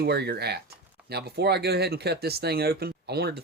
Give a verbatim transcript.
where you're at. Now before I go ahead and cut this thing open, I wanted to